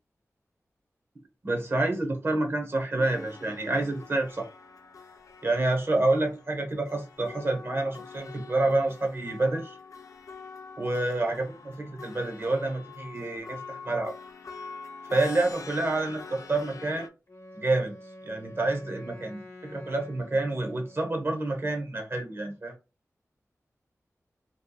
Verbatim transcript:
بس عايزة تختار مكان صح بقى يا باشا، يعني عايزة تتلعب صح. يعني عشان أقول لك حاجة كده حصلت حصلت معايا أنا شخصيا، كنت بلعب أنا وأصحابي بدل، وعجبتنا فكرة البدل دي، قلنا لما تيجي نفتح ملعب. فهي اللعبة كلها على إنك تختار مكان جامد. يعني أنت عايز المكان، الفكرة كلها في المكان، و- وتظبط برضو المكان حلو، يعني فاهم.